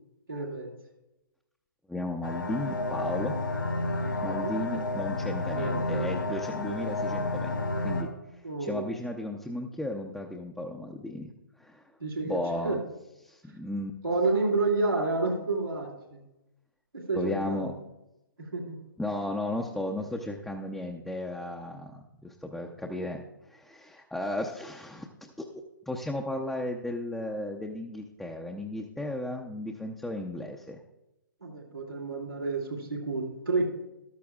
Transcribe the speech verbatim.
Che ne pensi? Proviamo Maldini, Paolo. Maldini non c'entra niente, è il duecento duemilaseicentoventi, quindi ci siamo Mm, avvicinati con Simon Chieo e allontanati con Paolo Maldini. dici che Boh, c'è? mm, Oh, non imbrogliare, a non provarci. Che stai proviamo. cercando? No, no, non sto, non sto cercando niente, era giusto per capire. Eh, possiamo parlare del- dell'Inghilterra. In Inghilterra un difensore inglese. Vabbè, potremmo andare sul sicuro. Tre.